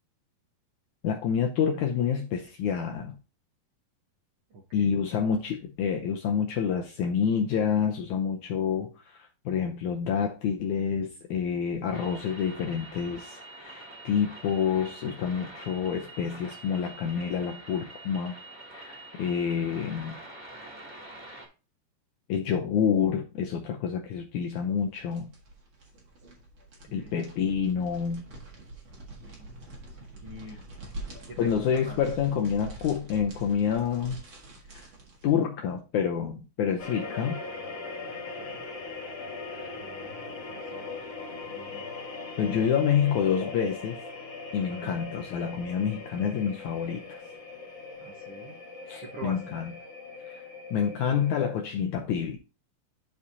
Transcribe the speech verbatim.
La comida turca es muy especial Ok. y usa mucho, eh, usa mucho las semillas, usa mucho, por ejemplo, dátiles, eh, arroces de diferentes tipos, usa mucho especies como la canela, la cúrcuma, eh, el yogur es otra cosa que se utiliza mucho, el pepino. ¿Y si Pues te no soy gusta? experto en comida, cu- en comida turca, pero, pero es rica. Pues yo he ido a México dos veces y me encanta, o sea, la comida mexicana es de mis favoritas. ¿Ah, sí? ¿Qué Me probaste? encanta. Me encanta la cochinita pibil.